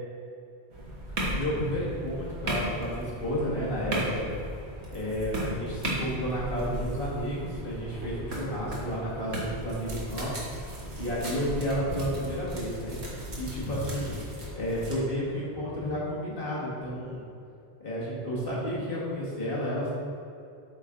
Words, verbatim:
Meu primeiro encontro com a minha esposa, né, na época, é, a gente se encontrou na casa de uns amigos, a gente fez um churrasco lá na casa de uns amigos nossos, e aí eu vi ela pela primeira vez, né? E tipo assim, é, eu meio que o encontro já combinado, então é, eu sabia que ia conhecer ela, ela